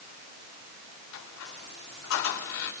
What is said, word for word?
(no speech)